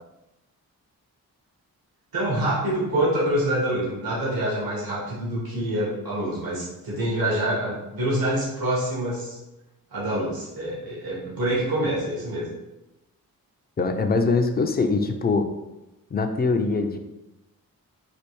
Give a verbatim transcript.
Tão rápido quanto a velocidade da luz. Nada viaja mais rápido do que a, a luz, mas você tem que viajar a velocidades próximas à da luz. É, é, é por aí que começa, é isso mesmo. Então, é mais ou menos o que eu sei. E, tipo, na teoria de